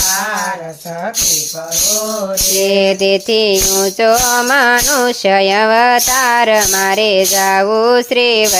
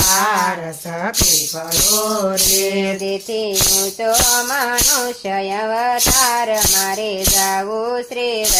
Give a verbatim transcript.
પારસ પીપળો રે તેથી ઊંચો મનુષ્ય અવતાર મારે જાવું શ્રી